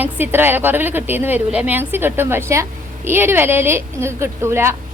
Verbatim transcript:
Maxi ഇത്ര വില കുറവിൽ കിട്ടിയെന്ന് വരില്ല. മാക്സി കിട്ടും, പക്ഷെ ഈ ഒരു വിലയിൽ നിങ്ങൾക്ക് കിട്ടൂല.